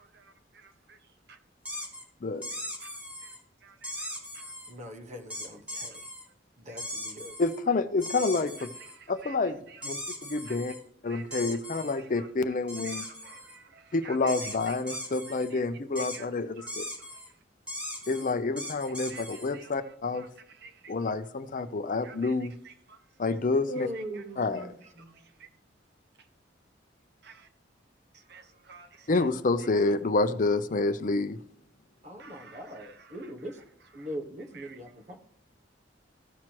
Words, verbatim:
But no, you can't miss it on K. That's weird. It's kind of, it's kind of like, the, I feel like when people get banned L M K, it's kind of like that feeling when people lost Vine and stuff like that, and people lost all that other stuff. It's like every time when there's like a website lost or like some type of app lose, like does make me cry. And it was so sad to watch Dubsmash leave. Oh my God! Ooh, this, this nigga got the